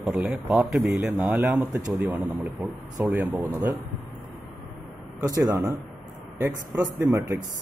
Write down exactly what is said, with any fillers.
പേപ്പറിലെ part ബിയിലെ നാലാമത്തെ ചോദ്യമാണ് നമ്മളിപ്പോൾ സോൾവ് ചെയ്യാൻ പോകുന്നത്. ക്വസ്റ്റ്യൻ ഇതാണ്: എക്സ്പ്രസ് ദി മെട്രിക്സ്